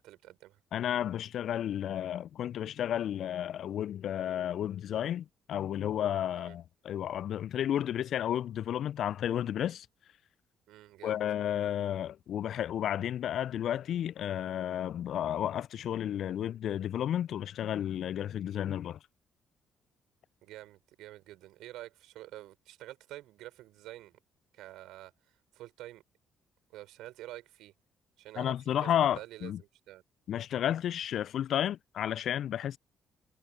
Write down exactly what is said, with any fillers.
اللي بتقدمها؟ انا بشتغل آه، كنت بشتغل آه، ويب آه، ويب ديزاين، او اللي هو مم. ايوه عن طريق الوورد بريس يعني، او ويب ديفلوبمنت عن طريق الوورد بريس. مم. و... جامد. وبح... وبعدين بقى دلوقتي آه، بقى وقفت شغل ال- الويب ديفلوبمنت وبشتغل جرافيك ديزاينر برضه. جامد جامد جدا. ايه رأيك في الشغل؟ اه، اشتغلت طيب جرافيك ديزاين ك فول تايم؟ ولو اشتغلت ايه رأيك فيه؟ عشان انا انا في كذا حد بصراحة قال لي لازم اشتغل. ما اشتغلتش فول تايم علشان بحس